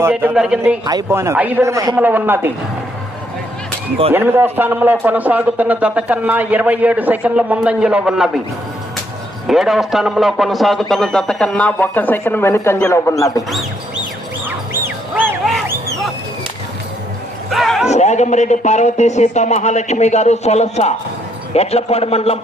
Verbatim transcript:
జరిగింది. ఐదు నిమిషంలో ఉన్నది. ఎనిమిదవ స్థానంలో కొనసాగుతున్న జత కన్నా ఇరవై ఏడు సెకండ్ల ముందంజలో ఉన్నవి. ఏడవ స్థానంలో కొనసాగుతున్న జత కన్నా ఒక్క సెకండ్ వెనుకంజలో ఉన్నది. శాగమరెడ్డి పార్వతీ సీతా మహాలక్ష్మి గారు సొలస ఎడ్లపాడు మండలం